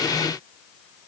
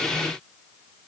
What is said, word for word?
(no speech)